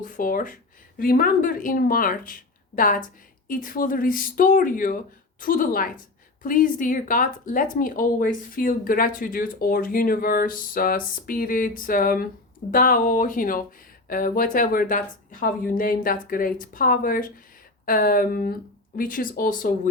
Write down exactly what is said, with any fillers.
for. Remember in March that it will restore you to the light. Please, dear God, let me always feel gratitude, or universe, uh, spirit, um, Tao, you know, uh, whatever that, how you name that great power, um, which is also